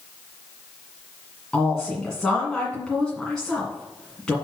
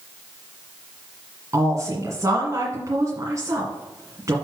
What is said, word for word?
I'll sing a song I composed myself.